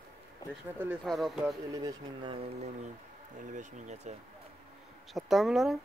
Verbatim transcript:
besh metrli saroblar ellik besh mingdan ellik ming, ellik besh minggacha. Sotdami ular ham?